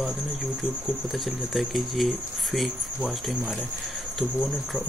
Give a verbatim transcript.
बाद ना यूट्यूब को पता चल जाता है कि ये फेक वॉच टाइम आ रहा है, तो वो ना